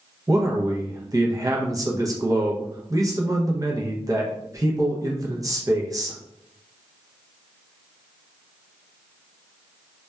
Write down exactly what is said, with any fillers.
What are we, the inhabitants of this globe, least among the many that people infinite space?